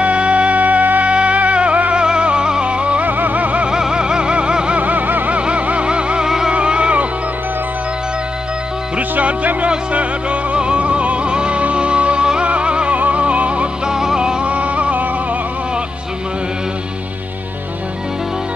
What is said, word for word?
Cruzarte mi acero,